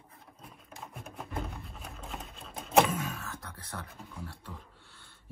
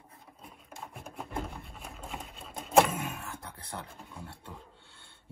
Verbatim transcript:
hasta que sale con esto.